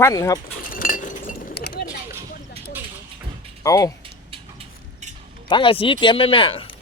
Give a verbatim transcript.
พันครับเอาทั้งไอ้สีเตรียมไหมแม่